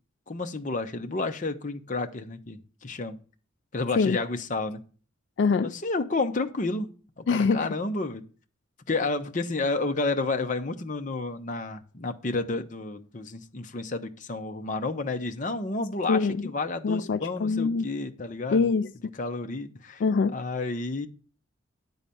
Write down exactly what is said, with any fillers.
Como assim bolacha? É de bolacha cream cracker, né? Que, que chama. Aquela bolacha de Sim. água e sal, né? Aham. Assim, eu como tranquilo. O cara, caramba, velho. Porque, ah, porque assim, a, a galera vai, vai muito no, no- na, na pira do- do- dos in- influenciadores que são o maromba, né? Diz, não, uma bolacha Sim. equivale a Não dois pode pão, não sei o comer. quê, tá ligado? De Isso. caloria. Aham. Aí.